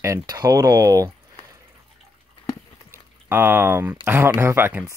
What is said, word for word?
in total, um, I don't know if I can